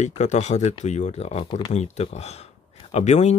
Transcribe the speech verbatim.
言い方派手と言われた。あ、これも言ったか。あ、病院